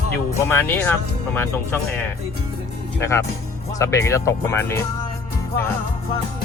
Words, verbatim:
อยู่ประมาณนี้ครับประมาณตรงช่องแอร์นะครับสเปรย์ก็จะตกประมาณนี้นะครับ